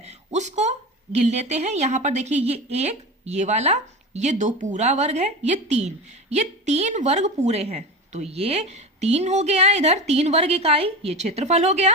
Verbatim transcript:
उसको गिन लेते हैं। यहां पर देखिए ये एक, ये वाला, ये दो पूरा वर्ग है, ये तीन, ये तीन वर्ग पूरे हैं, तो ये तीन हो गया, इधर तीन वर्ग इकाई, ये क्षेत्रफल हो गया।